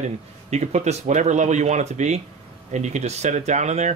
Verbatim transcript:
And you can put this whatever level you want it to be, and you can just set it down in there.